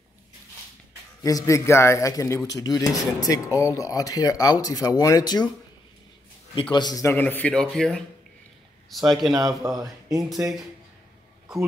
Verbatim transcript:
This big guy, I can be able to do this and take all the hot air out if I wanted to, because it's not going to fit up here. So I can have uh, intake,